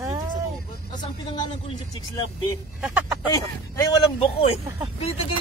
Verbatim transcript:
Chicks ako. Tapos ang pinangalan ko rin sa Chicks Love din. Ay, ay walang buko eh.